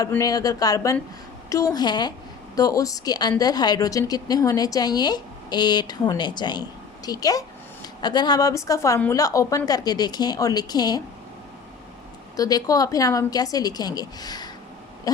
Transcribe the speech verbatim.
Carbon में अगर carbon to है तो उसके अंदर हाइड्रोजन कितने होने चाहिए, एट होने चाहिए। ठीक है, अगर हम अब इसका फार्मूला ओपन करके देखें और लिखें तो देखो फिर हम हम कैसे लिखेंगे।